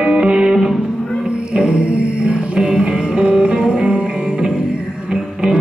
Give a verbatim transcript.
(no speech)